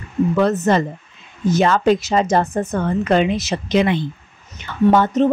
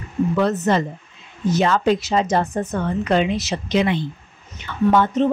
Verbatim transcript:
बस झालं, यापेक्षा जास्त सहन करणे शक्य नाही. मातृ